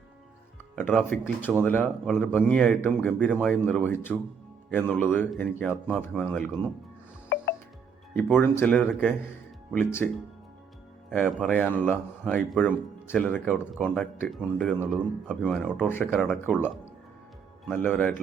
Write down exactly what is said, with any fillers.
ട്രാഫിക്കിൽ ചുമതല വളരെ ഭംഗിയായിട്ടും ഗംഭീരമായും നിർവഹിച്ചു എന്നുള്ളത് എനിക്ക് ആത്മാഭിമാനം നൽകുന്നു. ഇപ്പോഴും ചിലരൊക്കെ വിളിച്ച് പറയാനുള്ള ഇപ്പോഴും ചിലരൊക്കെ അവിടുത്തെ കോണ്ടാക്റ്റ് ഉണ്ട് എന്നുള്ളതും അഭിമാനം. ഓട്ടോറിക്ഷക്കാരടക്കമുള്ള നല്ലവരായിട്ടുള്ള